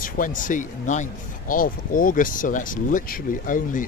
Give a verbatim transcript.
twenty-ninth of August, so that's literally only